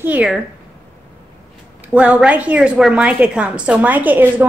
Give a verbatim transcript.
here. Well, right here is where mica comes. So mica is going